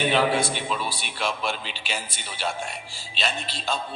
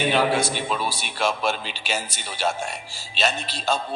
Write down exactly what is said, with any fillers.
यार्डर्स के पड़ोसी का परमिट कैंसिल हो जाता है, यानी कि अब